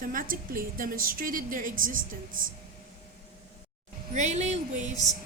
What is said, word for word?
thematically demonstrated their existence. Rayleigh waves